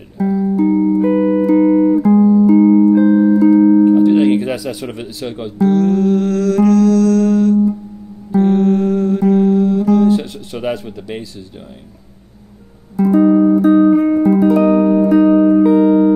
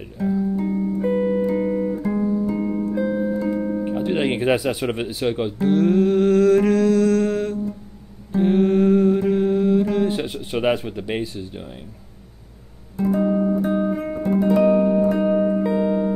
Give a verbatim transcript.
I'll do that again because that's that sort of a, so it goes. So, so, so that's what the bass is doing.